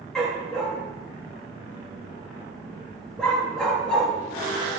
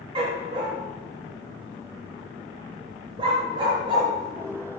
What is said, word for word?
(no speech)